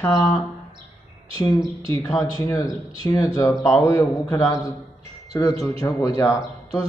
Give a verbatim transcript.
他侵抵抗侵略侵略者，保卫乌克兰这个主权国家，都是